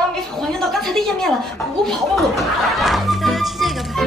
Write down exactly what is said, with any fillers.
我还原到刚才的页面了，不跑了。大家吃这个吧。